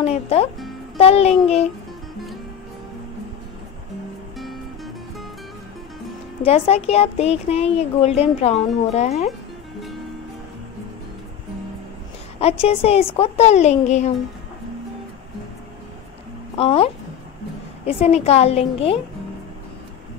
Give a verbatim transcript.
होने तक तल लेंगे। जैसा कि आप देख रहे हैं ये गोल्डन ब्राउन हो रहा है। अच्छे से इसको तल लेंगे हम और इसे निकाल लेंगे।